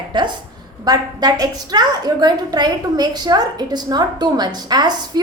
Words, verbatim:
factors, but that extra you're going to try to make sure it is not too much. As few